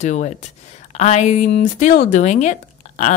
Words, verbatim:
do it. I'm still doing it.